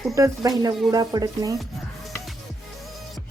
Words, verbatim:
कुठंच बाईला गुडा पडत नाही.